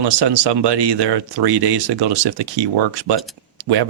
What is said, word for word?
to send somebody there three days ago to see if the key works, but we haven't